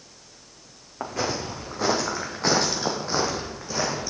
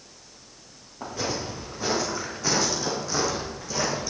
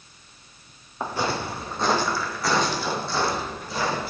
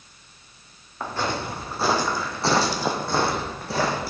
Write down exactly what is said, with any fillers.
(no speech)